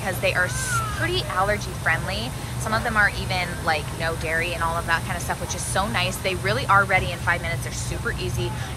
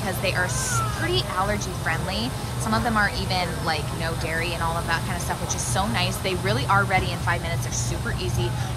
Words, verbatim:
because they are pretty allergy friendly. Some of them are even like no dairy and all of that kind of stuff, which is so nice. They really are ready in five minutes. They're super easy.